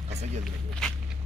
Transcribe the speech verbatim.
Asa geldi.